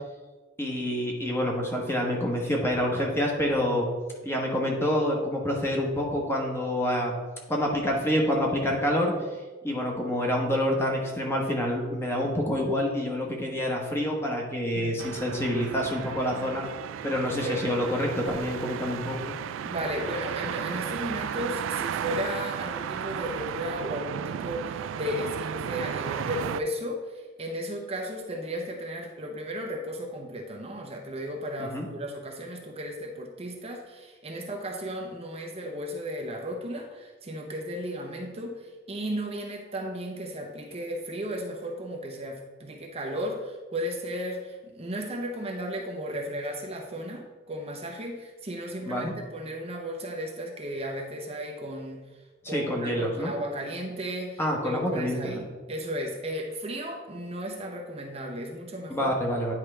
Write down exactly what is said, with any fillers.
Y y bueno, pues al final me convenció para ir a urgencias, pero ya me comentó cómo proceder un poco cuando, ah, cuándo aplicar frío y cuándo aplicar calor. Y bueno, como era un dolor tan extremo, al final me daba un poco igual y yo lo que quería era frío para que se sensibilizase un poco la zona, pero no sé si ha sido lo correcto también, comentando un poco. Vale, bueno, en, en estos momentos, si fuera algún tipo de herida o algún tipo de esguince a nivel del hueso, en esos casos tendrías que tener, lo primero, reposo completo, ¿no? O sea, te lo digo para Ujú. futuras ocasiones, tú que eres deportista. En esta ocasión no es del hueso de la rótula, sino que es del ligamento y no viene tan bien que se aplique frío, es mejor como que se aplique calor. Puede ser, no es tan recomendable como refregarse la zona con masaje, sino Vale. simplemente poner una bolsa de estas que a veces hay con, Sí, con, con hielos, con ¿no? agua caliente, Ah, te con lo agua pones caliente. ahí. Eso es. Eh, frío no es tan recomendable, es mucho mejor Vale, vale, vale.